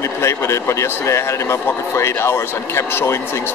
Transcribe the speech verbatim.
Played with it, but yesterday I had it in my pocket for eight hours and kept showing things